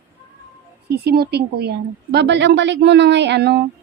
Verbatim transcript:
Sisimutin ko yan. Babal ang balik mo na ngay ano.